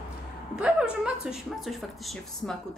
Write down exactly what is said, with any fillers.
Powiem wam, że ma coś, ma coś faktycznie w smaku